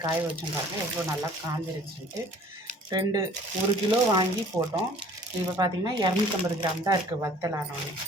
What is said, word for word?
காய வச்சோம் பாருங்கள் எவ்வளோ நல்லா காஞ்சிருச்சுன்ட்டு. ரெண்டு ஒரு கிலோ வாங்கி போட்டோம். இப்போ பார்த்திங்கன்னா இரநூத்தம்பது கிராம் தான் இருக்குது வத்தல். ஆனால்